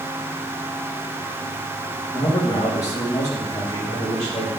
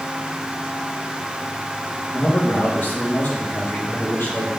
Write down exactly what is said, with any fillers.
Another route is through much of the country, over which like